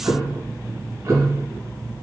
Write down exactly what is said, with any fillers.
(no speech)